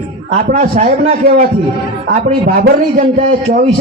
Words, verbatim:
આપણા સાહેબના કહેવાથી આપણી ભાભરની જનતાએ ચોવીસ